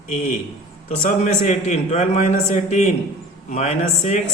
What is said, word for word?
ए, तो सब में से eighteen, twelve minus eighteen minus six